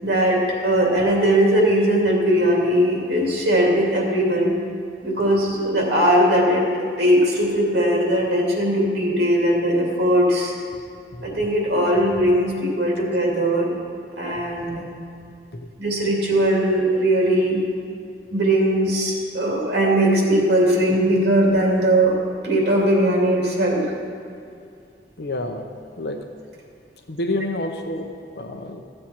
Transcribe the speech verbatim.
that uh, and there is a reason that biryani is shared with everyone, because the hour that it takes to prepare, the attention to detail and the efforts, I think it all brings people together, and this ritual really brings uh, and makes people feel bigger than the plate of biryani itself. Yeah, like biryani also. Uh,